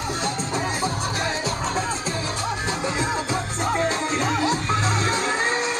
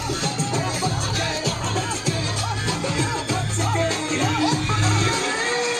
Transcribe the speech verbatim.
(no speech)